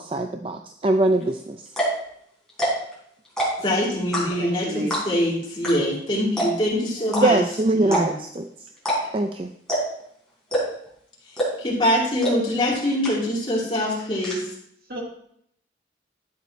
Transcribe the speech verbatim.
outside the box and run a business. Site in the United States, yeah. Thank you. Thank you so much. Yes, in the United States. Thank you. Kibati, would you like to introduce yourself, please?